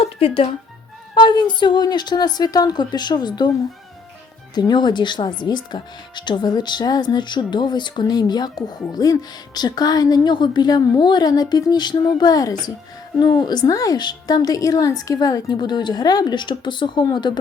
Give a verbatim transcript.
От біда. А він сьогодні ще на світанку пішов з дому. До нього дійшла звістка, що величезне чудовисько на ім'я Кухулин чекає на нього біля моря на північному березі. Ну, знаєш, там, де ірландські велетні будують греблю, щоб по сухому добратися